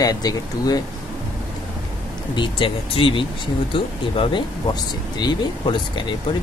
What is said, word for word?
এর জায়গায় টু এ, বির জায়গায় থ্রি বি, সেহেতু এভাবে বসছে থ্রি বি হোল স্কয়ার। এরপরে